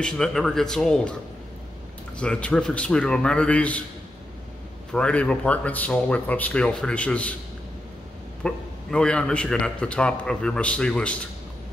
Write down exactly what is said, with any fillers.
That never gets old. It's a terrific suite of amenities, variety of apartments, all with upscale finishes. Put Million, Michigan at the top of your must-see list.